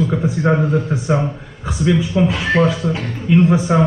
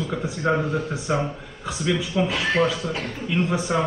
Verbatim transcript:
capacidade de adaptação, recebemos como resposta inovação